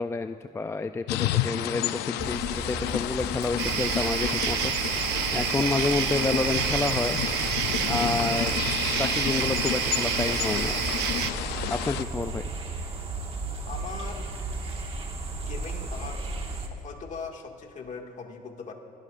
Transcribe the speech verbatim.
Rent বা এই টাইপের গেম রেনবো সিক্স এই টাইপের সবগুলো খেলা হয়েছে, খেলতাম আগে ঠিক মতো। এখন মাঝে মধ্যে ভ্যালোরেন্ট খেলা হয়, আর বাকি গেমগুলো খুব একটা খেলার টাইম হয় না। আপনার কী খবর ভাই? আমার গেমিং আমার হয়তো বা সবচেয়ে ফেভারিট হবি বলতে পারেন।